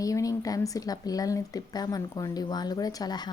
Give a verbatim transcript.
evening times ఇట్లా పిల్లల్ని తిప్పామనుకోండి వాళ్ళు కూడా చాలా